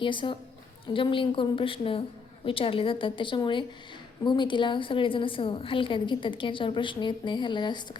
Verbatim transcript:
की असं जमलिंग करून प्रश्न विचारले जातात. त्याच्यामुळे भूमितीला सगळेजण असं हलक्यात घेतात की ह्याच्यावर प्रश्न येत नाही, ह्याला जास्त